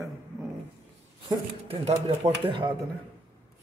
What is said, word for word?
Tentar abrir a porta errada, né?